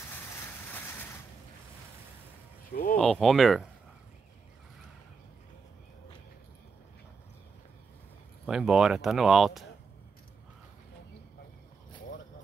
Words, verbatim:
Oh, Homer. Foi embora, tá no alto.